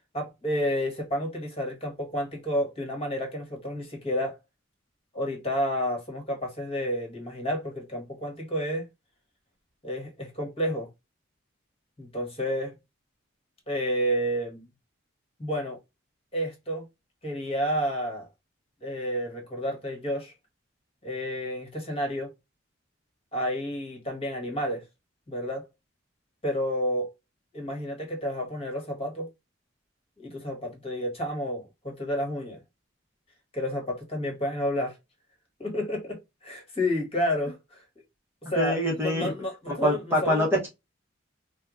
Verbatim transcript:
a- eh, sepan utilizar el campo cuántico de una manera que nosotros ni siquiera ahorita somos capaces de, de imaginar, porque el campo cuántico es, es, es complejo. Entonces, eh, bueno, esto quería eh, recordarte, Josh, eh, en este escenario hay también animales, ¿verdad? Pero imagínate que te vas a poner los zapatos y tu zapato te diga, chamo, de las uñas, que los zapatos también pueden hablar. Sí, claro. O sea, Que te no, no, diga, no, no ¿para solo, no cuando te, solo,